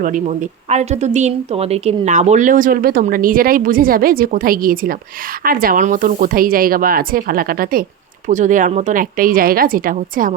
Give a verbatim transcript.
বাড়ি মন্দির। আর এটা তো দিন, তোমাদেরকে না বললেও চলবে, তোমরা নিজেরাই বুঝে যাবে যে কোথায় গিয়েছিলাম। আর যাওয়ার মতন কোথায় জায়গা বা আছে ফালাকাটাতে? পুজো দেওয়ার মতন একটাই জায়গা, যেটা হচ্ছে আমার